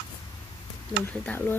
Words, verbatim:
Mình thử tạo luôn.